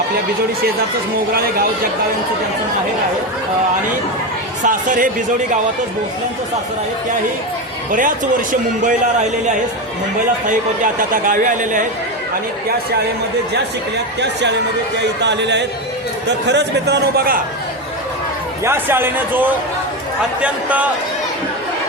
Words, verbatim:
आपल्या बिजोडी शेजारचंच मोगराळे गाव जगदाळ्यांचं त्यांचं माहेर आहे आणि सासर हे बिजोडी गावातच भोसल्यांचं सासर आहे. त्याही बऱ्याच वर्ष मुंबईला राहिलेले आहेत, मुंबईला स्थायिक होत्या, आता त्या गावी आलेल्या आहेत आणि त्या शाळेमध्ये ज्या शिकल्या त्याच शाळेमध्ये त्या इथं आलेल्या आहेत. तर खरंच मित्रांनो बघा, या शाळेने जो अत्यंत